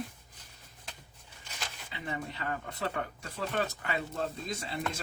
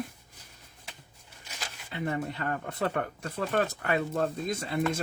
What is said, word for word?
And then we have a flip out. The flip outs, I love these, and these are